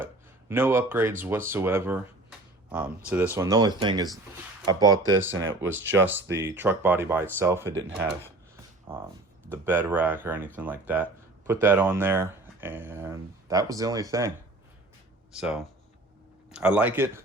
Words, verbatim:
No upgrades whatsoever um, to this one. The only thing is I bought this and it was just the truck body by itself. It didn't have um, the bed rack or anything like that. Put that on there and that was the only thing. So I like it.